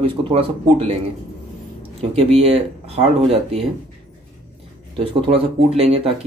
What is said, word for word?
इसको थोड़ा सा कूट लेंगे क्योंकि अभी ये हार्ड हो जाती है, तो इसको थोड़ा सा कूट लेंगे ताकि